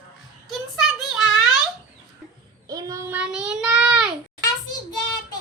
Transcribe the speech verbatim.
Kinsa di ay? Imong maninay. Ah, sige.